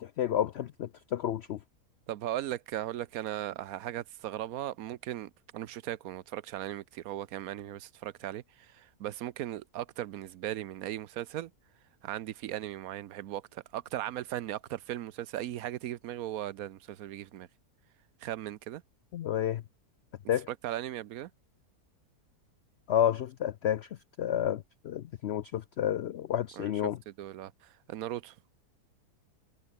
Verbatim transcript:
تحتاجه او بتحب تفتكره وتشوفه؟ طب هقول لك هقول لك انا حاجه هتستغربها ممكن. انا مش اوتاكو، ما اتفرجتش على انمي كتير، هو كام انمي بس اتفرجت عليه. بس ممكن الاكتر بالنسبه لي من اي مسلسل، عندي في انمي معين بحبه اكتر، اكتر عمل فني، اكتر فيلم، مسلسل، اي حاجه تيجي في دماغي هو ده المسلسل بيجي في دماغي. خمن كده. اللي هو ايه؟ انت اتاك. اتفرجت على انمي قبل كده؟ اه شفت اتاك، شفت ديث نوت، شفت آه، انا واحد وتسعين يوم. شفت دول آه. ناروتو.